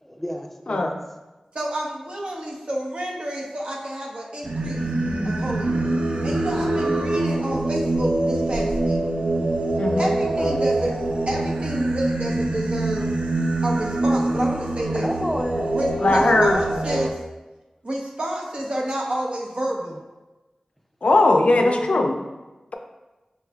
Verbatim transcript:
Yes. yes. So I'm willingly surrendering so I can have an increase of holiness. And you know, I've been reading on Facebook this past week. Everything doesn't, everything really doesn't deserve a response. But I'm going to say this. Res- responses, responses are not always verbal. Oh, yeah, that's true.